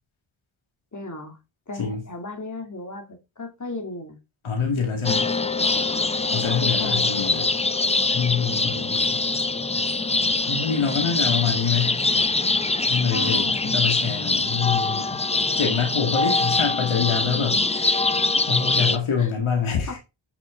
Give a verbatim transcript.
จริงเหรอแต่จริงแถวบ้านนี่ก็ถือว่าแบบก็ก็เย็นอยู่นะอ๋อเริ่มเย็นแล้วใช่ไหมเอาใจให้เหลือใช่อาจจะเย็นนะอืมวันนี้เราก็น่าจะประมาณนี้ไหมเลยเด็กจะมาแชร์กันอืมเจ๋งนะโอ้พอได้ถึงชาติปัจจัยยานแล้วแบบโอ้อยากรับฟีลแบบนั้นบ้างไง